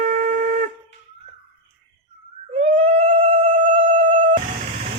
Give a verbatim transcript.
(no speech)